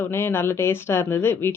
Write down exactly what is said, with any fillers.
உடனே நல்ல டேஸ்ட்டாக இருந்தது. வீட்டில்